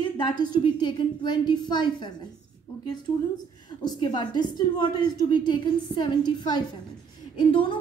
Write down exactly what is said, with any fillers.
that is to be taken twenty-five milliliters. Okay students, उसके बाद distilled water is to be taken seventy-five milliliters. इन दोनों